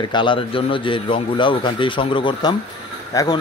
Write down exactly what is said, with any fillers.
কালারের জন্য যে রঙগুলো ওখান থেকে সংগ্রহ করতাম। এখন